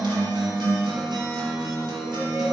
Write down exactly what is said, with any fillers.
(no speech)